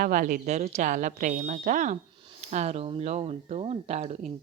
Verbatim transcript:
వాళ్ళిద్దరూ చాలా ప్రేమగా ఆ రూమ్లో ఉంటూ ఉంటాడు.